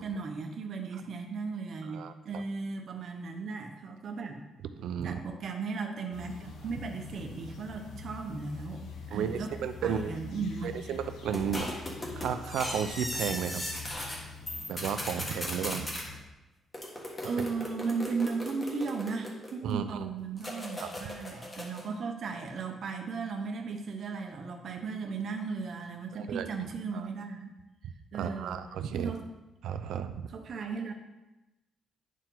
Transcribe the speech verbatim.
กันหน่อยอะที่เวนิสเนี่ยนั่งเรือเออประมาณนั้นน่ะเขาก็แบบจัดโปรแกรมให้เราเต็มแม็กไม่ปฏิเสธดีเพราะเราชอบอยู่แล้วเวนิสนี่มันเป็นเวนิสนี่มันค่าค่าของชีพแพงไหมครับแบบว่าของแพงหรือเปล่าเออมันเป็นเมืองท่องเที่ยวนะอืมมันก็แต่เราก็เข้าใจเราไปเพื่อเราไม่ได้ไปซื้ออะไรหรอกเราไปเพื่อจะไปนั่งเรืออะไรมันจะพี่จำชื่อเราไม่ได้อ่าโอเคเขาพายให้เรา